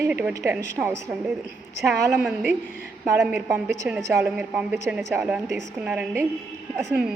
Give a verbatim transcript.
ఎటువంటి టెన్షన్ అవసరం లేదు. చాలామంది మేడం మీరు పంపించండి చాలు మీరు పంపించండి చాలు అని తీసుకున్నారండి. అసలు